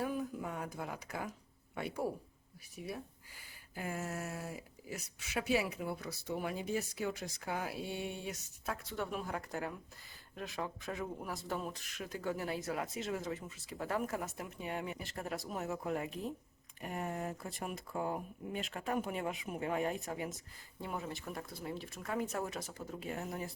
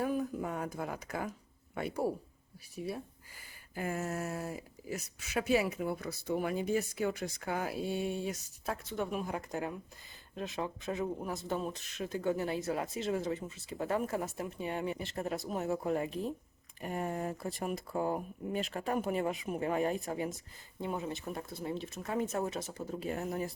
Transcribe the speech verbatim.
Ma dwa latka, dwa i pół właściwie. Jest przepiękny po prostu, ma niebieskie oczyska i jest tak cudownym charakterem, że szok. Przeżył u nas w domu trzy tygodnie na izolacji, żeby zrobić mu wszystkie badanka. Następnie mieszka teraz u mojego kolegi. Kociątko mieszka tam, ponieważ mówię, ma jajca, więc nie może mieć kontaktu z moimi dziewczynkami cały czas, a po drugie, no niestety